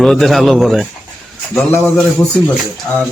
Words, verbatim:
রোদের আলো পড়ে দল্লা বাজারে পশ্চিম পাশে আর